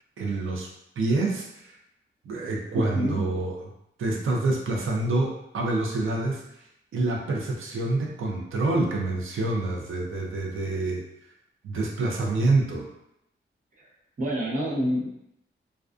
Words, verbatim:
en los pies, eh, Ujú. cuando te estás desplazando a velocidades y la percepción de control que mencionas, de de de de desplazamiento. Bueno, no, mm